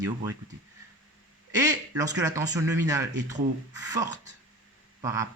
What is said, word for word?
vidéo pour écouter. Et lorsque la tension nominale est trop forte par rapport